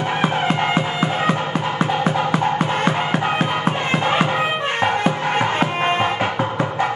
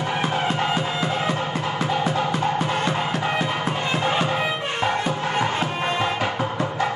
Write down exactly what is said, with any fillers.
(no speech)